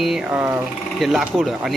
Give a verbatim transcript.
हे लाकूड आणि